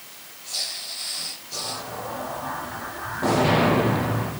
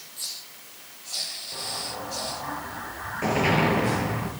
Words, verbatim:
(no speech)